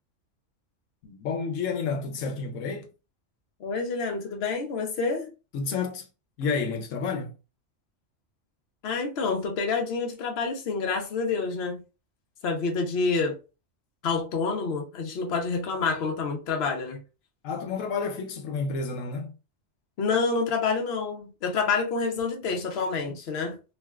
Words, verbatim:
Bom dia, Nina. Tudo certinho por aí? Oi, Juliana, tudo bem com você? Tudo certo. E aí, muito trabalho? Ah, então, tô pegadinha de trabalho sim, graças a Deus, né? Essa vida de autônomo, a gente não pode reclamar quando tá muito trabalho, né? Ah, tu não trabalha fixo para uma empresa, não, né? Não, não trabalho não. Eu trabalho com revisão de texto atualmente, né?